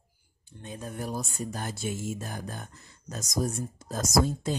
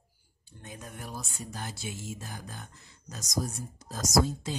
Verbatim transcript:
né, da velocidade aí da, da, da, suas, da sua internet.